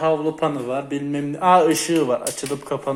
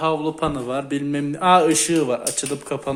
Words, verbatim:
havlu panı var. Bilmem ne. Aa, ışığı var. Açılıp kapanıyor.